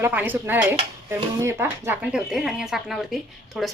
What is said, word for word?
त्याला पाणी सुटणार आहे, तर मग मी आता झाकण ठेवते आणि या झाकणावरती थोडंसं